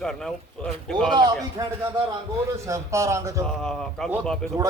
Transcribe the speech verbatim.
ਕਰਨਾ ਉਹ ਆਪ ਹੀ ਖਿੰਡ ਜਾਂਦਾ ਰੰਗ ਉਹਦੇ ਸਿਫਤਾ ਰੰਗ ਚ ਹਾਂ ਕੱਲ ਬਾਬੇ ਤੋਂ